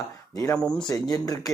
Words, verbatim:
தினமும் செஞ்சின்றிருக்கேன்.